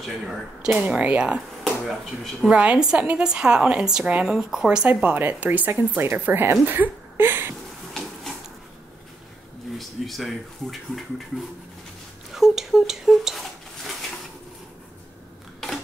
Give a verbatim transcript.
January. January, yeah. Oh, yeah. Ryan sent me this hat on Instagram, and of course I bought it three seconds later for him. you, you say hoot, hoot, hoot, hoot. Hoot, hoot, hoot.